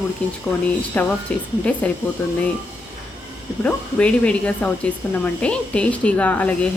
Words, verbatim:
ఉడికించుకొని stove off చేసుకుంటే సరిపోతుంది. ఇప్పుడు వేడి వేడిగా సర్వ్ చేసుకున్నామంటే టేస్టీగా అలాగే